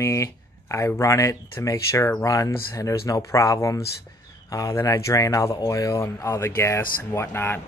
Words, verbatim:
me. I run it to make sure it runs and there's no problems. Uh, then I drain all the oil and all the gas and whatnot.